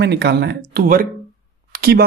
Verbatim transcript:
में निकालना है। तो वर्क की बात